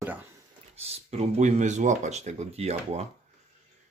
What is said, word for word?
Dobra, spróbujmy złapać tego diabła.